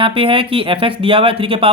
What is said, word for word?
यहाँ पे है कि एफ एक्स दिया हुआ है थ्री के पावर